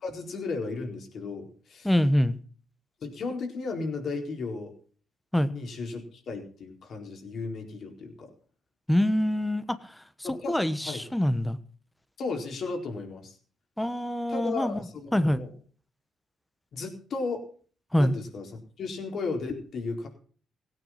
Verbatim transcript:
まずつぐらいはいるんですけど、うん、基本的にはみんな大企業うん。はい。に就職したいっていう感じです。有名企業というか。うーん。あ、そこは一た、はい。緒なんだ。そうです。一緒だと思います。ああ、はあ、ただ、はそあ、はいはい。の、ずっと、はい。なんていうんですか、その終身雇用でっていうか